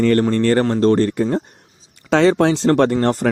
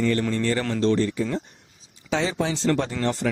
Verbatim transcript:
ஏழு மணி நேரம் வந்து ஓடி இருக்குங்க. டயர் பாயிண்ட்ஸ்னு பார்த்தீங்கன்னா